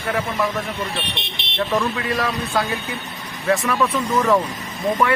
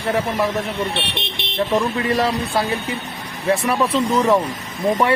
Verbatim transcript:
आपण मार्गदर्शन करू शकतो. या तरुण पिढीला मी सांगेल की व्यसनापासून दूर राहून मोबाईल